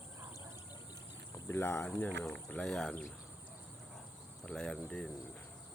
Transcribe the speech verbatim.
Kabilaan yan, oh. Palayan. Palayan din.